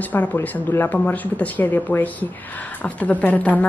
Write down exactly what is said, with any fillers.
πάρα πολύ σαν ντουλάπα, μου αρέσουν και τα σχέδια που έχει. Αυτά εδώ πέρα τα